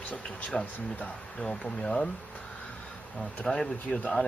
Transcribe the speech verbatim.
썩 좋지가 않습니다. 여기 보면 어, 드라이브 기어도 안에